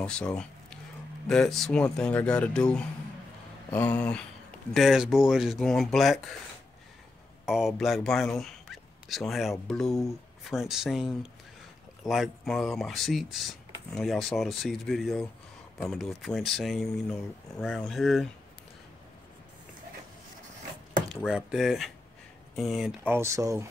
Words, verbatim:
So that's one thing I gotta do. Um, dashboard is going black, all black vinyl. It's gonna have blue French seam like my my seats. I know y'all saw the seats video, but I'm gonna do a French seam, you know, around here. Wrap that, and also